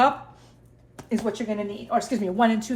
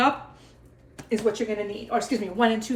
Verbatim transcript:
up is what you're going to need, or excuse me, one and two